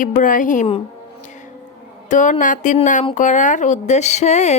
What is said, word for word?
ইব্রাহিম। তো নাতির নাম করার উদ্দেশ্যে